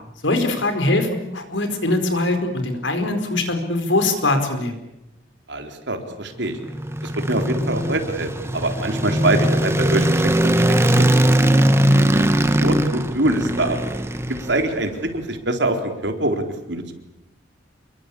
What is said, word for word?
Solche Fragen helfen, kurz innezuhalten und den eigenen Zustand bewusst wahrzunehmen. Alles klar, das verstehe ich. Das wird mir auf jeden Fall auch weiterhelfen. Aber manchmal schweife ich dann einfach durch und check das To-Do-Liste ab. Gibt es eigentlich einen Trick, um sich besser auf den Körper oder Gefühle zu